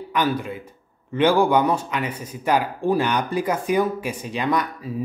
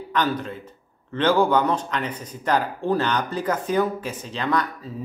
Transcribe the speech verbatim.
Android. Luego vamos a necesitar una aplicación que se llama